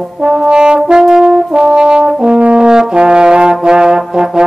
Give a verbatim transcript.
Thank you.